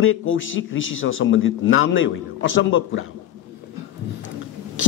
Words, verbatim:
कुनै कौशिक ऋषिसँग सम्बन्धित नाम नै होइन, असम्भव कुरा हो।